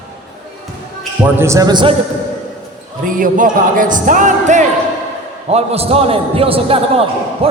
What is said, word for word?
forty-seven seconds. Rio Boca against Dante. Almost stolen. He also got the ball.